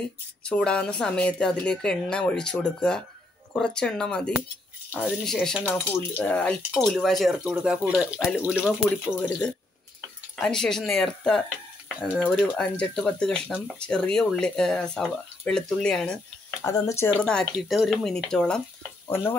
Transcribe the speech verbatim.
ചൂടാകുന്ന സമയത്ത് അതിലേക്ക് എണ്ണ ഒഴിച്ചു കൊടുക്കുക. കുറച്ച് എണ്ണ മതി. അതിനുശേഷം നമുക്ക് ഉലു അല്പം ഉലുവ ചേർത്ത് കൊടുക്കുക. കൂടുതൽ ഉലുവ കൂടിപ്പോകരുത്. അതിനുശേഷം നേരത്തെ ഒരു അഞ്ചെട്ട് പത്ത് കഷ്ണം ചെറിയ ഉള്ളി സവ വെളുത്തുള്ളിയാണ്. അതൊന്ന് ചെറുതാക്കിയിട്ട് ഒരു മിനിറ്റോളം ഒന്ന്